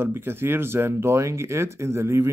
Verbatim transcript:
بكثير than doing it in the living